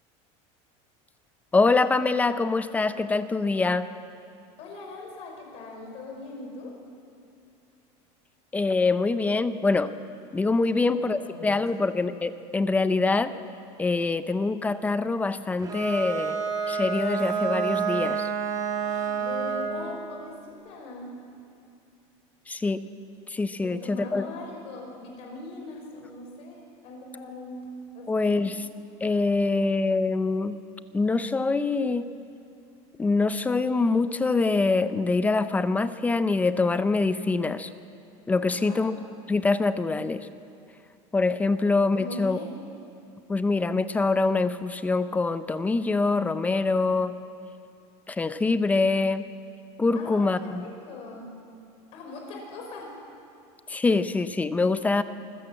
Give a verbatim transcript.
Hola Pamela, ¿cómo estás? ¿Qué tal tu día? Hola Aranza, ¿qué tal? ¿Todo bien? ¿Y tú? Eh, muy bien. Bueno, digo muy bien por decirte algo, porque en, eh, en realidad eh, tengo un catarro bastante serio desde hace varios días. De verdad, pobrecita. Sí, sí, sí, de Pero hecho toma tengo... algo, vitaminas o no sé, alguna receta. Pues eh, no soy, no soy mucho de, de ir a la farmacia ni de tomar medicinas. Lo que sí tomo son Ajá, cositas naturales. Por ejemplo, me echo, bien. pues mira, me echo ahora una infusión con tomillo, romero, jengibre, Ah, cúrcuma. qué rico. Ah, muchas cosas. Sí, sí, sí, me gusta,